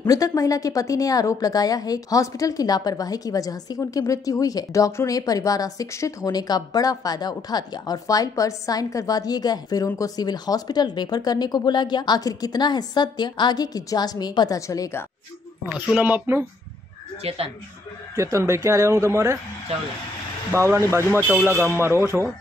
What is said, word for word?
मृतक महिला के पति ने आरोप लगाया है कि हॉस्पिटल की लापरवाही की वजह से उनकी मृत्यु हुई है। डॉक्टरों ने परिवार अशिक्षित होने का बड़ा फायदा उठा दिया और फाइल पर साइन करवा दिए गए हैं। फिर उनको सिविल हॉस्पिटल रेफर करने को बोला गया। आखिर कितना है सत्य, आगे की जाँच में पता चलेगा। શું નામ આપનું? ચેતન. ચેતનભાઈ, ક્યાં રહેવાનું તમારે? ચાવલા. બાવલાની બાજુમાં ચૌલા ગામમાં રહો છો?